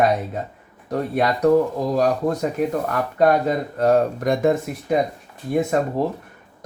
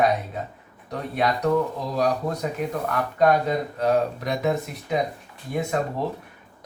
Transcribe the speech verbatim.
आएगा। तो या तो हो सके तो आपका अगर ब्रदर सिस्टर ये सब हो